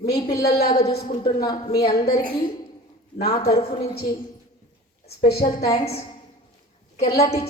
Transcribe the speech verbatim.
మీ పిల్లల్లాగా చూసుకుంటున్న మీ అందరికీ నా తరఫు నుంచి స్పెషల్ థ్యాంక్స్. కేరళ టీచర్